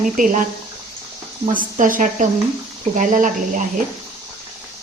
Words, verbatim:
आणि तेलात मस्त अशा टम फुगायला लागलेल्या आहेत.